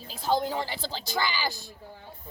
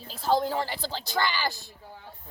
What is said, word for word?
He makes Halloween Horror Nights look like trash.